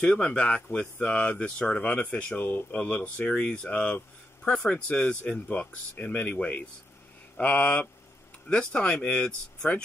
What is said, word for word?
YouTube. I'm back with uh, this sort of unofficial uh, little series of preferences in books in many ways. Uh, this time it's French